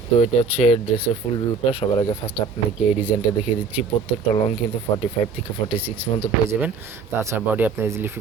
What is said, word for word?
তো এটা হচ্ছে ড্রেসের ফুল ভিউটা। সবার আগে ফার্স্ট আপনাদেরকে এই ডিজাইনটা দেখিয়ে দিচ্ছি। প্রত্যেকটা লং কিন্তু ফর্টি ফাইভ থেকে ফর্টি সিক্স মতো পেয়ে যাবেন। তাছাড়া বডি আপনি ইজিলি